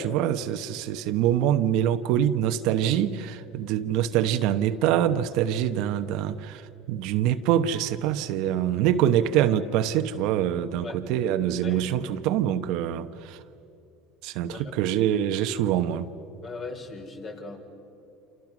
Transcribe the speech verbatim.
Tu vois, ce ce ces ces moments de mélancolie, de nostalgie, de nostalgie d'un état, nostalgie d'un d'un d'une époque, je sais pas, c'est on est connecté à notre passé, tu vois, heu, d'un Ouais, côté et à nos ouais. émotions tout le temps donc heu, c'est un truc que j'ai j'ai souvent moi. Ouais, ouais, je suis je suis d'accord.